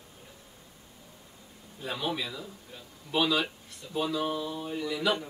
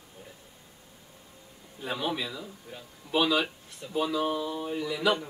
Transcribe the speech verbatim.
La momia, ¿no? Bono... Bono... No.